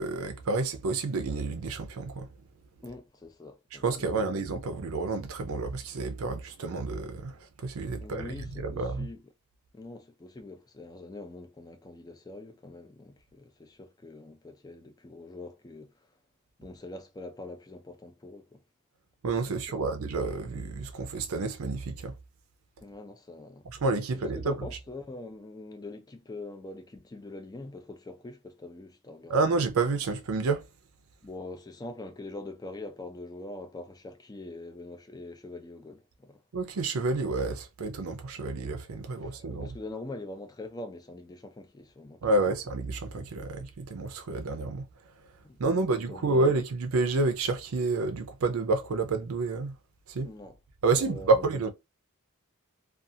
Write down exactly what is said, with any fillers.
euh, avec Paris, c'est possible de gagner la Ligue des Champions, quoi. Mm, c'est ça. Je pense qu'avant, il y en a, ils ont pas voulu le rejoindre, de très bons joueurs, parce qu'ils avaient peur justement de cette possibilité de pas aller Oui, gagner c'est là-bas. possible. Non, c'est possible. Après ces dernières années, on montre qu'on a un candidat sérieux quand même. Donc, euh, c'est sûr qu'on peut attirer des plus gros joueurs que dont le salaire, c'est pas la part la plus importante pour eux, quoi. Ouais, non, c'est sûr, voilà, déjà, euh, vu, vu ce qu'on fait cette année, c'est magnifique, hein. Ouais, non, ça. Franchement, l'équipe, elle Qu'est-ce que est t'en top, là. penses, toi, euh, de l'équipe euh, bah, l'équipe type de la Ligue un? Il n'y a pas trop de surprises. Je sais pas si t'as vu, si t'as Ah regardé. non, j'ai pas vu, tiens, tu peux me dire? Bon, c'est simple, hein, que des joueurs de Paris, à part deux joueurs, à part Cherki et Benoît Ch- et Chevalier au goal. Voilà. Ok, Chevalier, ouais, c'est pas étonnant pour Chevalier, il a fait une très grosse saison. Parce que Donnarumma, il est vraiment très fort, mais c'est en Ligue des Champions qu'il est sûrement très Ouais, ouais, fort. c'est en Ligue des Champions qu'il a, qu'il était monstrueux là, dernièrement. Non, non, bah du coup, ouais, l'équipe du P S G avec Cherki, euh, du coup, pas de Barcola, pas de Doué, hein. Si? Non. Ah bah si, Euh, Barcola, il a.